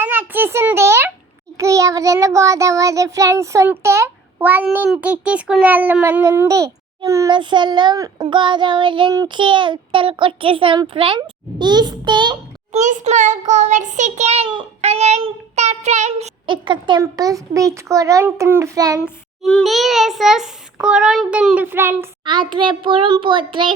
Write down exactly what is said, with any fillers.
వచ్చేసింది. మీకు ఎవరైనా గోదావరి ఫ్రెండ్స్ ఉంటే వాళ్ళని ఇంటికి తీసుకుని వెళ్ళమని ఉంది. మేము అసలు గోదావరి నుంచి అవతలకు వచ్చేసాం ఫ్రెండ్స్. ఈ స్టే స్మాల్ కోవర్ సిటీ అని అంట ఫ్రెండ్స్. ఇక్కడ టెంపుల్స్ బీచ్ కూడా ఉంటుంది ఫ్రెండ్స్. హిందీ రేసెస్ కూడా ఉంటుంది ఫ్రెండ్స్. ఆత్రేయపురం పోర్ట్రేట్